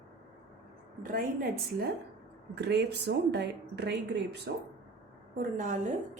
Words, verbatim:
try நட்ஸில் கிரேப்ஸும் try try கிரேப்ஸும் ஒரு நாலு